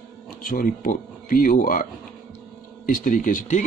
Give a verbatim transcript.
Sorry P O R, इस तरीके से, ठीक है।